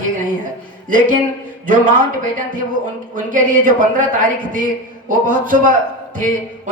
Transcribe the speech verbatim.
ठीक नहीं है। लेकिन जो माउंट बेटन थे वो उन, उनके लिए जो पंद्रह तारीख थी वो बहुत सुबह थी।